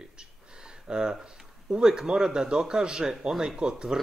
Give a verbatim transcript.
priči. Uvek mora da dokaže onaj ko tvrdi